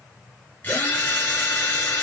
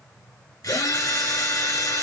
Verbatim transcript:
(no speech)